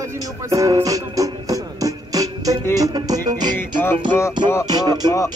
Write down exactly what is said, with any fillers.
Meu parceiro, vocês estão conversando. E, e, e, ó, ó, ó, ó, ó.